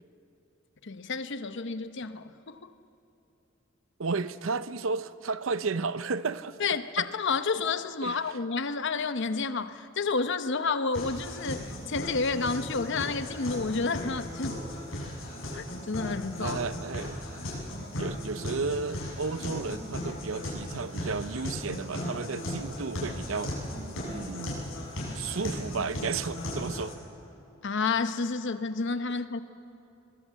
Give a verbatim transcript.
对你三十岁的时候说不定就建好了。我他听说他快建好了。对他，他好像就说的是什么二五年还是二六年建好。但是我说实话，我我就是前几个月刚去，我看到那个进度，我觉得真的很早。有有时欧洲人他都比较提倡比较悠闲的嘛，他们的进度会比较嗯舒服吧，应该说这么说。啊，是是是，他真的他们他。